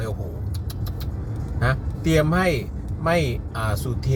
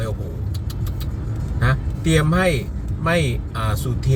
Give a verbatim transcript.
โอ้โหนะเตรียมให้ไม่อ่าสุเท